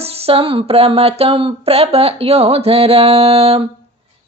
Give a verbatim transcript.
संप्रमकं प्रभयोधरा